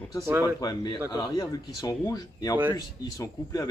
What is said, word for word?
Donc ça c'est ouais, pas ouais. le problème, mais à l'arrière vu qu'ils sont rouges et en ouais. plus ils sont couplés avec